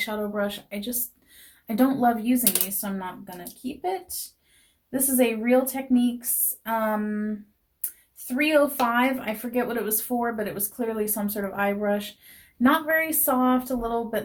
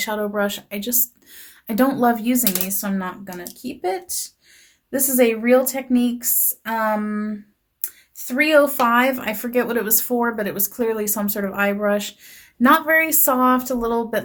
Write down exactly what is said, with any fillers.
shadow brush. I just, I don't love using these, so I'm not gonna keep it. This is a Real Techniques um, three oh five. I forget what it was for, but it was clearly some sort of eye brush. Not very soft, a little bit